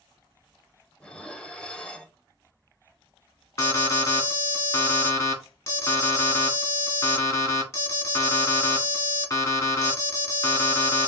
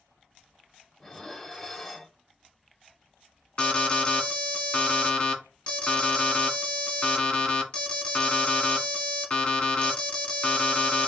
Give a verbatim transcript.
(no speech)